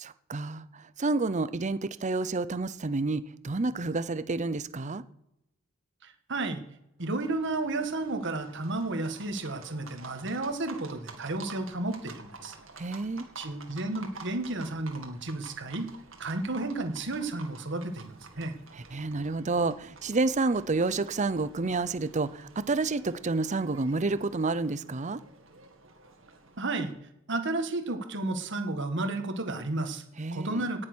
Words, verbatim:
そっか。サンゴの遺伝的多様性を保つためにどんな工夫がされているんですか？はい。いろいろな親サンゴから卵や精子を集めて混ぜ合わせることで多様性を保っているんです。へえ。自然の元気なサンゴの一部使い、環境変化に強いサンゴを育てていますね。へえ、なるほど。自然サンゴと養殖サンゴを組み合わせると、新しい特徴のサンゴが生まれることもあるんですか？はい。新しい特徴を持つサンゴが生まれることがあります。へえ。異なる